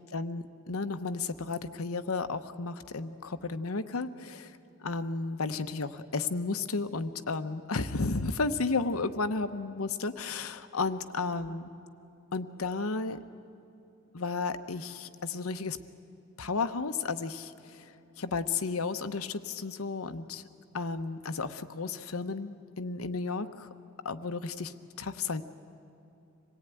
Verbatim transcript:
Dann, ne, noch mal 'ne separate Karriere auch gemacht im Corporate America, ähm, weil ich natürlich auch essen musste und, ähm, Versicherung irgendwann haben musste. Und, ähm und da war ich also so 'n richtiges Powerhouse. Also, ich ich habe halt C E Os unterstützt und so und, ähm also auch für große Firmen in in New York, äh, wo du richtig tough sein